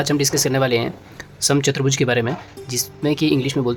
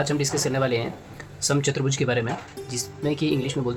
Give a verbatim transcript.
आज हम डिस्कस करने वाले हैं समचतुर्भुज के बारे में, जिसमें कि इंग्लिश में बोलते